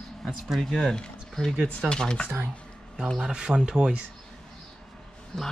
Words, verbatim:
That's pretty good. It's pretty good stuff, Einstein. Got a lot of fun toys.